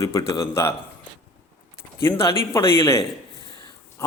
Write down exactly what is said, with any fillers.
குறிப்பிட்டிருந்தார். இந்த அடிப்படையிலே